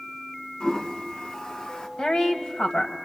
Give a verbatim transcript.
Very proper.